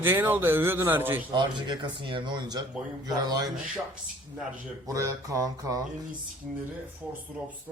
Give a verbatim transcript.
Önce ne oldu? Övüyordun Arcı'yı. Arcı Gekas'ın yerine oynayacak. Gürel aynı. Buraya Kaan Kaan. En iyi skinleri Force Drops'ta